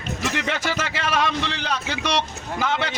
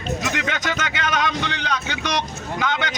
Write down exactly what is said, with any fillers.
যদি বেঁচে থাকে আলহামদুলিল্লাহ, কিন্তু না বেঁচে